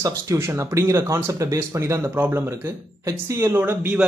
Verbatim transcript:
substitution அப்படிங்கிற கான்செப்டை base பண்ணி தான் இந்த ப்ராப்ளம் இருக்கு. H C l ஓட B